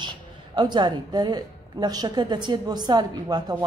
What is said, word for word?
ئەو جارێک نەخشەکە دەچێت بۆ سالب ئیواتە